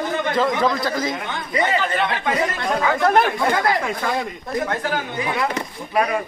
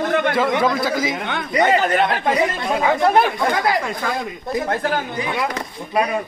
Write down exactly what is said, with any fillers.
जबल चकली पैसा